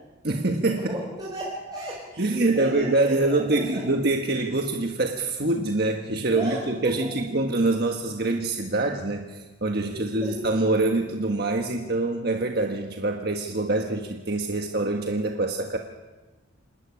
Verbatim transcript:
É verdade, né? Não tem, não tem aquele gosto de fast food, né? Que geralmente é o que a gente encontra nas nossas grandes cidades, né? Onde a gente às vezes está morando e tudo mais. Então, é verdade, a gente vai para esses lugares que a gente tem esse restaurante ainda com essa